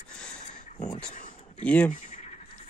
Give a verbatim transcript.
От. І